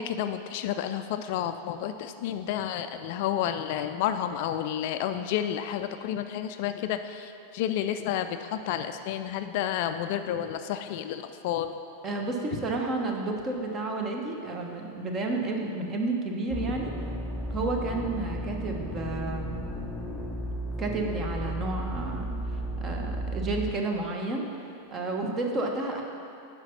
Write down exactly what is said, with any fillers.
كده منتشرة بقى لها فترة في موضوع التسنين ده، اللي هو ال المرهم أو ال أو الجل، حاجة تقريبًا حاجة شبه كده، جل لسه بيتحط على الأسنان، هل ده مُضِر والّا صحّي للأطفال؟ آآ بُصّي بصراحة أنا الدكتور بتاع ولادي آآ من بداية من ابن من ابني الكبير يعني، هو كان كاتب آمم كاتب لي على نوع آآ جل كده معيّن، آآ وفضلت وقتها